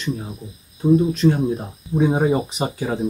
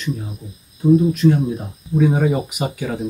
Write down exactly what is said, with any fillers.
중요하고 등등 중요합니다. 우리나라 역사학계라든가